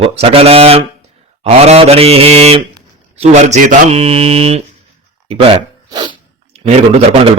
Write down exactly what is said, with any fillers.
சகல ஆராதனை சுவர்ஜிதம். இப்ப மேற்கொண்டு தர்ப்பணங்கள்